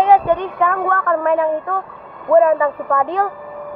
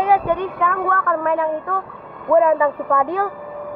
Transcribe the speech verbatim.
Jadi sekarang gue akan main yang itu. Gue nantang si Fadil.